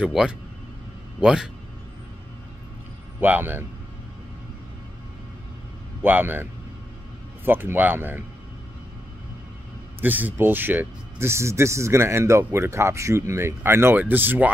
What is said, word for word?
What? What? Wow, man. Wow, man. Fucking wow, man. This is bullshit. This is this is gonna end up with a cop shooting me. I know it. This is why.